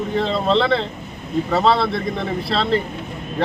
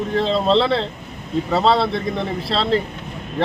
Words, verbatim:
గురి చేయడం వల్లనే ఈ ప్రమాదం జరిగిందనే విషయాన్ని